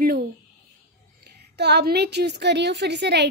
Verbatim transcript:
Blue. तो अब मैं चूज कर रही हूँ फिर से राइट